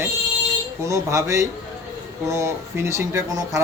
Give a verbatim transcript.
কোনোভাবেই কোনো ফিনিশিংটা কোনো খারাপ